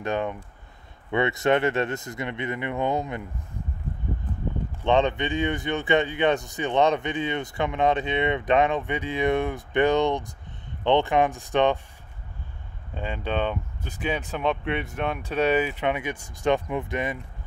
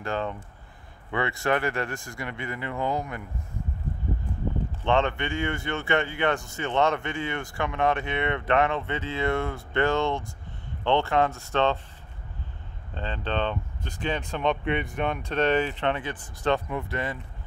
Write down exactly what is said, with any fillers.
And, um, we're excited that this is going to be the new home, and a lot of videos. You'll got, you guys will see a lot of videos coming out of here, dyno videos, builds, all kinds of stuff. And um, just getting some upgrades done today, trying to get some stuff moved in.